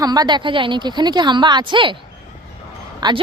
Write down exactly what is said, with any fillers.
হাম্বা দেখা যায় নাকি? এখানে কি হাম্বা আছে?